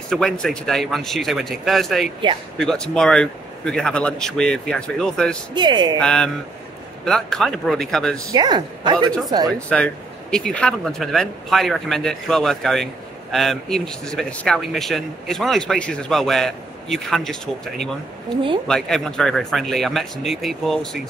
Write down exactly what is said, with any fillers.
It's a Wednesday today. It runs Tuesday, Wednesday, Thursday. Yeah. We've got tomorrow. We're going to have a lunch with the Activated Authors. Yeah. Um, but that kind of broadly covers. Yeah, a lot I think of the so. Points. So if you haven't gone to an event, highly recommend it. It's well worth going. Um, even just as a bit of scouting mission. It's one of those places as well where you can just talk to anyone. Mm-hmm. Like everyone's very, very friendly. I've met some new people, seen